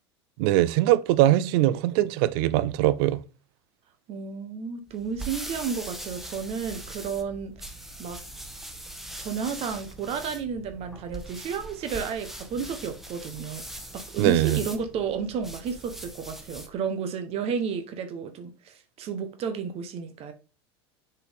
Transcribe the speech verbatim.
네. 생각보다 할 수 있는 콘텐츠가 되게 많더라고요. 어 너무 신기한 것 같아요. 저는 그런 막 저는 항상 돌아다니는 데만 다녔지 휴양지를 아예 가본 적이 없거든요. 막 음식 네. 이런 것도 엄청 맛있었을 것 같아요. 그런 곳은 여행이 그래도 좀 주 목적인 곳이니까.